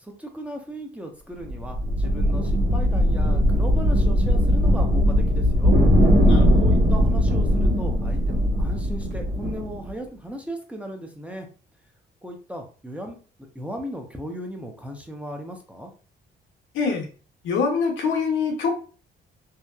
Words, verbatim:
率直な雰囲気を作るには、自分の失敗談や苦労話をシェアするのが効果的ですよ。こういった話をすると、相手も安心して本音をはや話しやすくなるんですね。こういった弱弱みの共有にも関心はありますか？ええ、弱みの共有にきょ